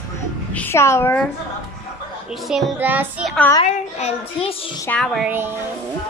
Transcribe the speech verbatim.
shower. You see the C R and he's showering.